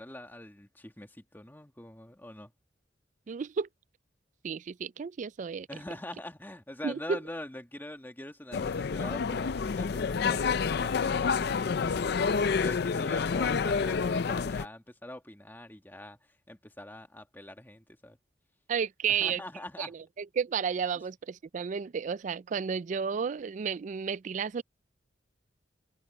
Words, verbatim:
la- al chismecito, ¿no? Como, ¿o no? Sí, sí, sí, qué ansioso eres. Qué- O sea, no, no, no quiero, no quiero sonar desagradable, pero ya empezar a opinar y ya empezar a, a pelar gente, ¿sabes? Okay, okay, bueno, es que para allá vamos precisamente. O sea, cuando yo me metí la